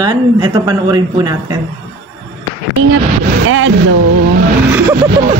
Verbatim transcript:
Ito panoorin po natin. Ingat, Edo.